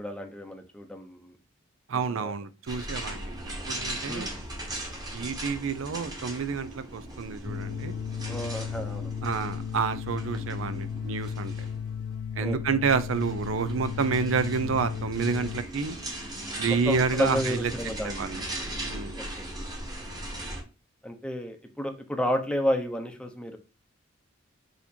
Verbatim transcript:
అలాంటివేమన్నా చూడడం చేసేవారా? అవునవును. చూసేవాడిని. ఎప్పుడంటే హ్మ్. ఈటీవీలో తొమ్మిది గంటలకొస్తుంది జూడండి. ఓహ్! అవును. ఆ! ఆ షో జూసేవాడిని న్యూస్ అంటే. ఓకే. ఎందుకంటే అసలు రోజు మొత్తం ఏం జరిగిందో ఆ తొమ్మిది గంటలకి మొత్తం క్లియర్‌గా క్షుణ్ణంగా హైలైట్స్ వివరించడం. ఇచ్చేవాళ్ళు. హ్మ్. ఓకే. అంటే ఇప్పుడు ఇప్పుడు రావట్లేవా ఇవన్నీ షోస్ మీరు?